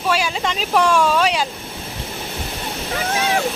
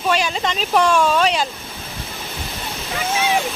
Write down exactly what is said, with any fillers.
Poyal, saan may poyal?